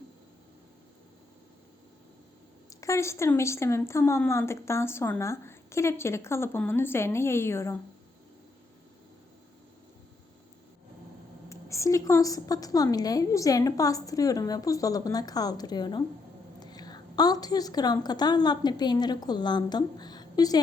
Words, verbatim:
Karıştırma işlemim tamamlandıktan sonra kelepçeli kalıbımın üzerine yayıyorum. Silikon spatulam ile üzerini bastırıyorum ve buzdolabına kaldırıyorum. altı yüz gram kadar labne peyniri kullandım. Üzerine